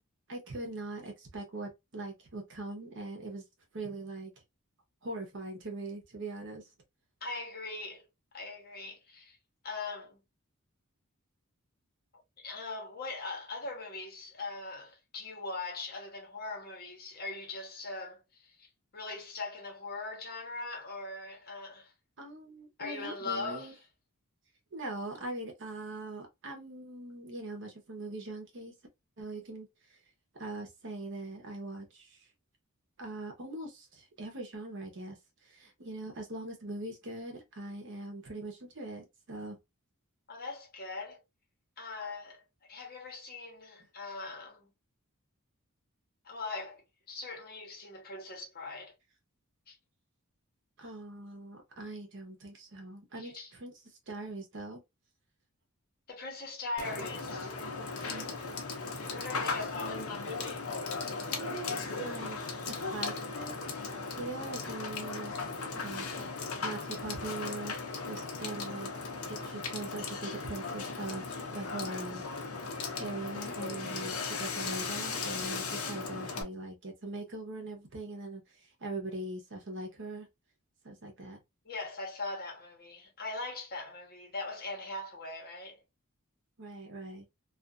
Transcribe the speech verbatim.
I could not expect what like will come, and it was really like horrifying to me, to be honest. I agree. I agree. Um, um, what uh, other movies uh, do you watch other than horror movies? Are you just um, really stuck in the horror genre, or uh, Um, are well, you in not love? really. No, I mean, uh, I'm, you know, much of a movie junkie, so you can uh say that I watch uh almost every genre, I guess. You know, as long as the movie's good, I am pretty much into it. So, Oh, that's good. Uh, have you ever seen? Um, well, I, certainly you've seen The Princess Bride. uh, I don't think so. I You, mean, Princess Diaries, though. The Princess Diaries. What do you think about that movie? I think it's like a classic. You know, it was like not too popular. Just one like she, she turns out to be the princess of the whole area, and like she doesn't know that, and she tries to eventually like gets a makeover and everything, and then everybody starts to like her. Stuff like that. Yes, I saw that movie. I liked that movie. That was Anne Hathaway, right? Right, right.